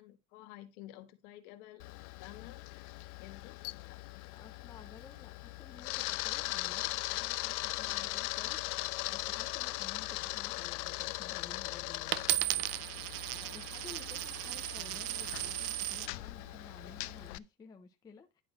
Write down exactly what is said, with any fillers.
هو hiking أو تطلعي جبل فاهمة؟ الحاجات دي؟ اطلع جبل، لا حاسه ان هي تبقى كويس، يعني الناس بتحس انها مكان كويس، بس حاسه لا ان هي تبقى حاجه اللي تصعب عليا وتبقى صعبه ان احنا نعملها، ما عنديش فيها مشكله.